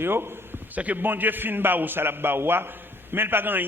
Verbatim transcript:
C'est que bon Dieu fin ba ou ça la ba ou mais il pas grand